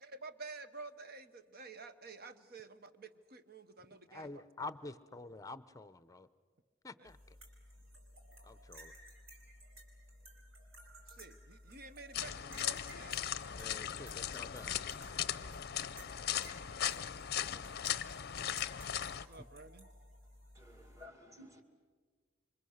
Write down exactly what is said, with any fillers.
Hey, my bad, bro. Hey, hey, I, hey, I just said I'm about to make a quick room because I know the game. Hey, I'm just trolling. I'm trolling, bro. I'm trolling. Shit, you, you ain't made it back. Hey, shit, that's y'all done. What's up, Brandon?